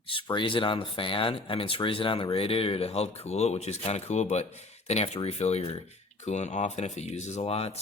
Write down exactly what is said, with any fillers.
sprays it on the fan, I mean sprays it on the radiator to help cool it, which is kind of cool, but then you have to refill your coolant often if it uses a lot.